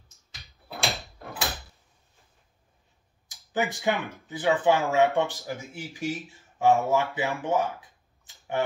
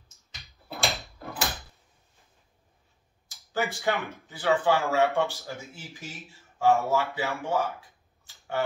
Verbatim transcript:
Thanks for coming. These are our final wrap-ups of the E P uh, Lockdown Block.